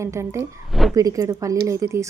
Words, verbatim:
ఏంటంటే ఒక పిడికెడు పల్లీలు అయితే తీసుకు